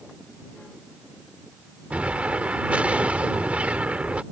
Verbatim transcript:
(no speech)